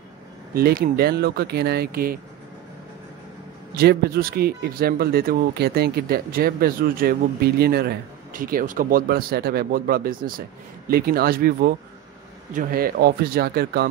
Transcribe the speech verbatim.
लेकिन डैन लोग का कहना है कि जेफ बेजोस की एग्जांपल देते हुए वो कहते हैं कि जेफ बेजोस जो है वो बिलियनर है, ठीक है, उसका बहुत बड़ा सेटअप है, बहुत बड़ा बिजनेस है, लेकिन आज भी वो जो है ऑफिस जाकर काम